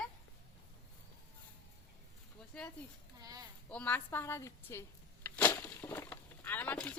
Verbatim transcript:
বসে আছিস? হ্যাঁ। ও মাছ পাহারা দিচ্ছে আর আমার পিছনে